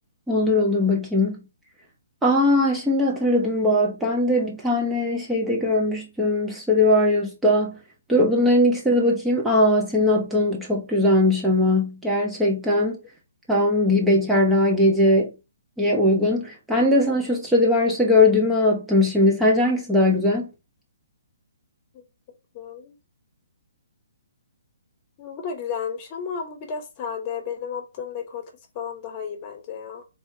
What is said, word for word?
Olur olur bakayım. Aa şimdi hatırladım bak. Ben de bir tane şeyde görmüştüm. Stradivarius'ta. Dur bunların ikisine de bakayım. Aa senin attığın bu çok güzelmiş ama. Gerçekten tam bir bekarlığa geceye uygun. Ben de sana şu Stradivarius'ta gördüğümü attım şimdi. Sence hangisi daha güzel? Bakayım. Bu da güzelmiş ama bu biraz sade. Benim attığım dekoltesi falan daha iyi bence ya.